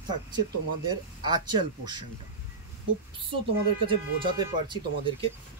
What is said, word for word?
থাকছে তোমাদের আঁচল পোর্শনটা। খুব সো তোমাদের কাছে বোঝাতে পারছি তোমাদেরকে